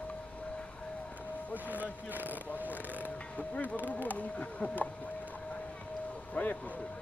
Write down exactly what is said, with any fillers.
Очень нахитро подход. Да блин, по-другому никак. Поехали.